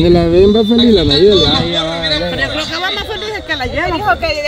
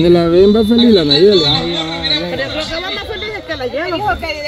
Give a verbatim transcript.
La ven va feliz la Nayeli. Lo que va más feliz es que la lleva.